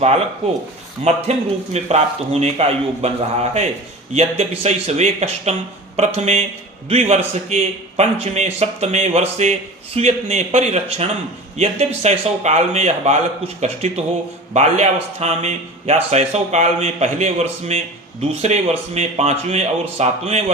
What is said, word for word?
बालक को मध्यम रूप में प्राप्त होने का योग बन रहा है। यद्यपि शैशवे कष्टम प्रथमे द्विवर्ष के पंचमे सप्तमे वर्षे सुयत्ने परिरक्षणम, यद्यपि शैशव काल में यह बालक कुछ कष्टित हो, बाल्यावस्था में या शैशव काल में पहले वर्ष में, दूसरे वर्ष में, पांचवें और सातवें